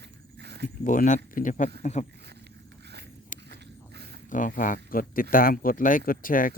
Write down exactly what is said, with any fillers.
โบนัสพิญญพัฒน์นะครับก็ฝากกดติดตามกดไลค์กดแชร์